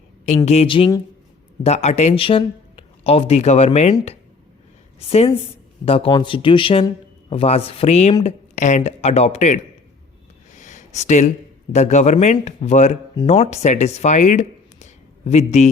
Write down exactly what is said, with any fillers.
engaging the attention of the government since the Constitution was framed and adopted. Still, the government were not satisfied with the